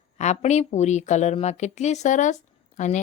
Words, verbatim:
આપણી પૂરી કલરમાં કેટલી સરસ અને